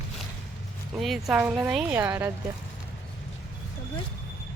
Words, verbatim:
हे चांगलं नाही या आराध्य.